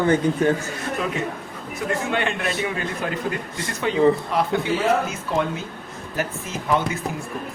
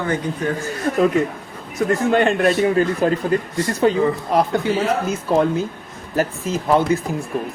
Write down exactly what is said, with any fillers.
making here. Okay. So this is my handwriting. I'm really sorry for this. This is for you. After a few months, please call me. Let's see how these things go.